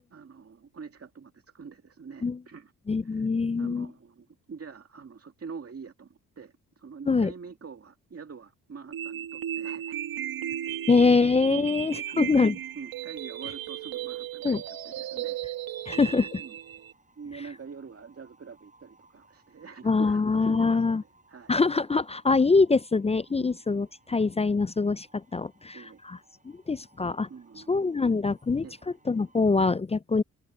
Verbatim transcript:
あのコネチカットまで着くんでですね、えー、あのじゃあ、あのそっちの方がいいやと思って、そのにかいめ以降は、はい、宿はマンハッタンに取って、へえー、そうなんです。うん、会議が終わるとすぐマンハッタンに帰っちゃってですね、うん、でなんか夜はジャズクラブ行ったりとかして、ああ、いいですね。いい過ごし滞在の過ごし方を。あ、そうですか。あ、そうなんだ。コネチカットの方は逆に